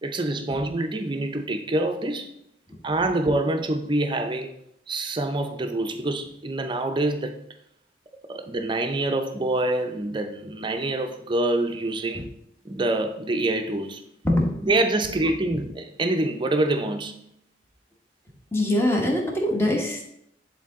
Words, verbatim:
It's a responsibility, we need to take care of this, and the government should be having some of the rules, because in the nowadays that uh, the nine year of boy and the nine year of girl using the the A I tools, they are just creating anything whatever they want. Yeah, and I think that is